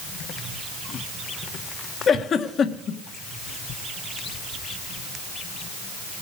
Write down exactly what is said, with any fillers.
(no speech)